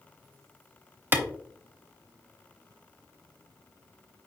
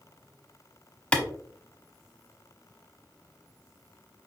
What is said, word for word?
(no speech)